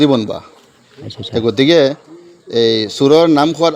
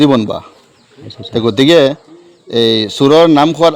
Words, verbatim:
বনবা গতিকে এই চোৰৰ নাম খোৱাৰ